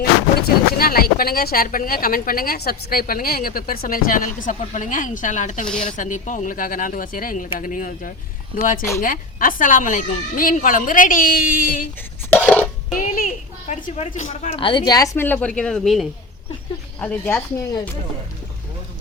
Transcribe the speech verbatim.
உங்களுக்கு பிடிச்சிருந்துச்சுன்னா லைக் பண்ணுங்கள், ஷேர் பண்ணுங்கள், கமெண்ட் பண்ணுங்கள், சப்ஸ்கிரைப் பண்ணுங்கள். எங்கள் பெப்பர் சமையல் சேனலுக்கு சப்போர்ட் பண்ணுங்கள். இன்ஷால்லா அடுத்த வீடியோவில் சந்திப்போம். உங்களுக்காக நான் துவா செய்கிறேன், எங்களுக்காக நீங்கள் துவா செய்யுங்க. அஸ்ஸலாமு அலைக்கும். மீன் குழம்பு ரெடி. அது ஜாஸ்மினில் பொரிக்கிறது மீன். அது ஜாஸ்மின்